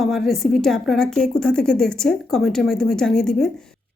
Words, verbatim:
আমার রেসিপিটা আপনারা কে কোথা থেকে দেখছে কমেন্টের মাধ্যমে জানিয়ে দিবেন।